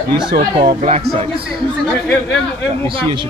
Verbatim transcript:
These so-called black sites. Appreciation.